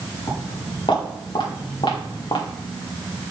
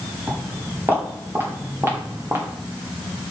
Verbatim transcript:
(no speech)